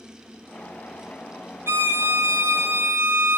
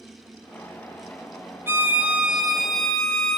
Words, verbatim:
(no speech)